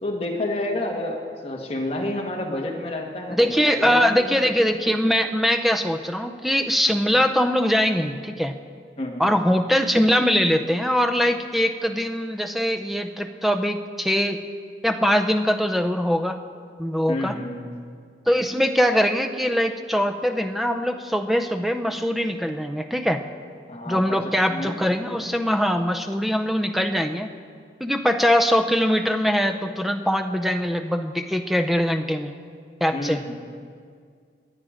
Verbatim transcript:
तो देखा जाएगा अगर शिमला ही हमारा बजट में रहता है तो देखिए शिमला ही अ, देखिए घूमेंगे। देखिए देखिए मैं मैं क्या सोच रहा हूँ कि शिमला तो हम लोग जाएंगे ही, ठीक है। और हम्म। होटल शिमला में ले लेते हैं, और लाइक एक दिन, जैसे ये ट्रिप तो अभी छः या पाँच दिन का तो जरूर होगा हम लोगों हम्म। का। हम्म। तो इसमें क्या करेंगे कि लाइक चौथे दिन ना हम लोग सुबह सुबह मसूरी निकल जाएंगे, ठीक है। जो हाँ हम कर लोग सकते कैब जो हैं। करेंगे उससे म- हाँ मसूरी हम लोग निकल जाएंगे, क्योंकि पचास सौ किलोमीटर में है तो तुरंत पहुंच भी जाएंगे लगभग डे- एक या डेढ़ घंटे में कैब से। हम्म। हम्म।